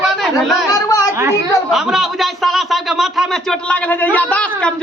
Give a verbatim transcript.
हमरा बुझाय साला साहब के माथा में चोट लागल है, याददाश्त कम